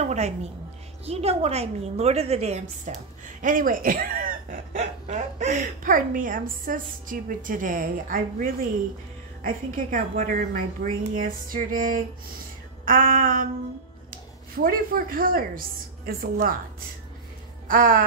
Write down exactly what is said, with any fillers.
know what I mean. You know what I mean. Lord of the Damn stuff. Anyway. Pardon me. I'm so stupid today. I really, I think I got water in my brain yesterday. Um, forty-four colors is a lot. Uh,